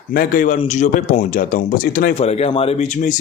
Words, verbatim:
मैं कई बार उन चीज़ों पे पहुंच जाता हूं। बस इतना ही फ़र्क है हमारे बीच में।